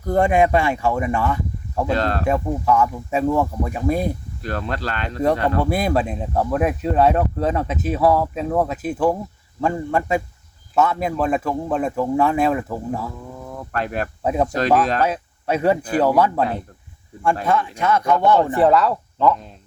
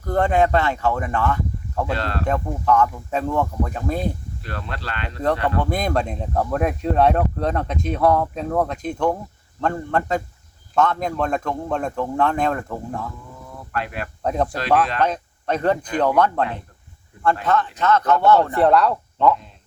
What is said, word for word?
เกลือเนี่ยไปให้เขาเนี่ยเนาะเขาบรรจุแต่ผู้พาแปลงนัวเขาบอกอย่างนี้เกลือมัดลายเกลือกับบ่มีบัดนี้แหละก็บ่ได้ชื่อหลายดอกเกลือนั่นกะชีห่อแปลงนัวกะชีทงมันมันไปป้าเมียนบนละทงบนละทงเนาะแนวละทงเนาะไปแบบไปกับไปไปไปเฮือนเชี่ยวมันบัดนี้อันพระชาเขาเว้าเชี่ยวแล้วเนาะ